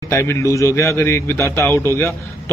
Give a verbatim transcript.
timing loose हो गया, अगर एक भी दाता आउट हो गया तो